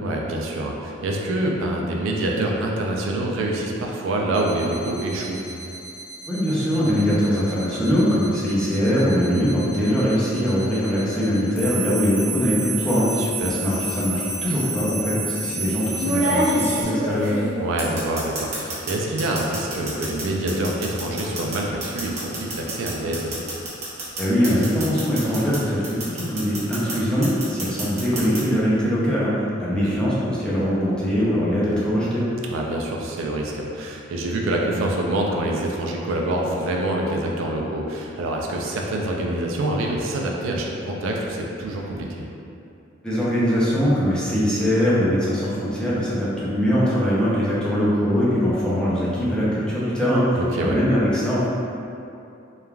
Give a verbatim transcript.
Ouais, bien sûr, hein. Et est-ce que ben, des médiateurs internationaux réussissent parfois là où les locaux échouent? Oui, bien sûr, des médiateurs internationaux comme le C I C R ou l'ONU ont déjà réussi à ouvrir l'accès humanitaire là où les locaux n'avaient plus trop rentré sur place. Mais alors, ça ne marche toujours pas en fait, parce que si les gens trouvent ça Voilà, je difficile suis s'installer. Ouais, d'accord, d'accord. Et est-ce qu'il y a un risque que les médiateurs étrangers soient mal perçus et compliquent l'accès à l'aide? Eh oui, une intervention étrangère peut être vue plutôt comme une intrusion si elle semble déconnectée de la réalité locale, hein. La méfiance peut aussi alors augmenter ou alors l'aide être rejetée. Ouais, bien sûr, c'est le risque. Et j'ai vu que la confiance augmente quand les étrangers collaborent vraiment avec les acteurs locaux. Alors, est-ce que certaines organisations arrivent à s'adapter à chaque contexte ou c'est toujours compliqué? Les organisations comme le C I C R ou les Médecins sans frontières elles s'adaptent mieux en travaillant avec les acteurs locaux et puis en formant leurs équipes à la culture du terrain. Ok, ouais. Mais même avec ça,